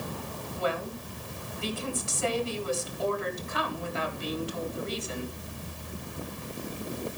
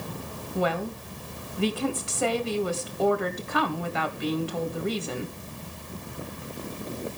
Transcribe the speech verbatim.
Well, thee canst say thee wast ordered to come without being told the reason.